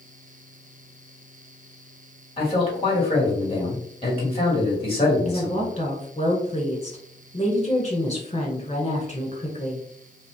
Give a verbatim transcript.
I felt quite afraid of Madame, and confounded at the suddenness. As I walked off, well pleased, Lady Georgina's friend ran after me quickly.